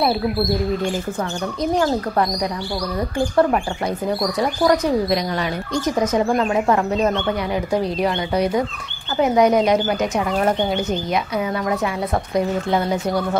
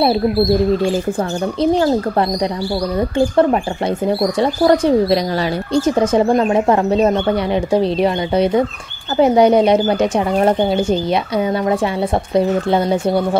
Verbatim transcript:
എല്ലാവർക്കും പുതിയൊരു വീഡിയോയിലേക്ക് സ്വാഗതം. ഇന്ന് ഞാൻ നിങ്ങൾക്ക് പറഞ്ഞു തരാൻ പോകുന്നത് ക്ലിപ്പർ ബട്ടർഫ്ലൈസിനെ കുറിച്ചുള്ള കുറച്ച് വിവരങ്ങളാണ്. ഈ ചിത്രശലഭം നമ്മുടെ പറമ്പിൽ വന്നപ്പോൾ ഞാൻ എടുത്ത വീഡിയോ ആണ് കേട്ടോ ഇത്. അപ്പോൾ എന്തായാലും എല്ലാവരും മറ്റേ ചടങ്ങുകളൊക്കെ അങ്ങോട്ട് ചെയ്യുക. നമ്മുടെ ചാനൽ സബ്സ്ക്രൈബ് ചെയ്തിട്ടില്ല എന്നുണ്ടെങ്കിൽ ഒന്ന്